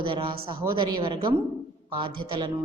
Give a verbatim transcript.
సహోదర సహోదరీ వర్గం బాధ్యతలను